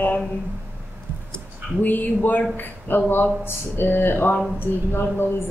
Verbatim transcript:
Um, we work a lot uh, on the normalization